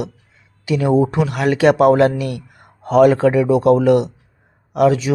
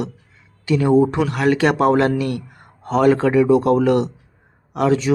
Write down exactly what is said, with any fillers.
तिने उठून हलक्या पावलांनी हॉलकडे डोकावलं. अर्जुन